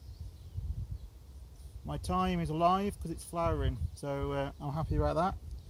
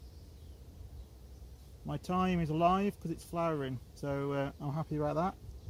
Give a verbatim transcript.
My thyme is alive because it's flowering, so uh, I'm happy about that.